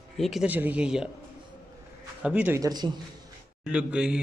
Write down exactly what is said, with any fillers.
ये किधर चली गई यार? अभी तो इधर थी, लग गई।